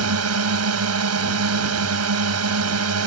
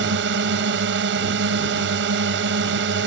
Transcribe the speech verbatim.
(no speech)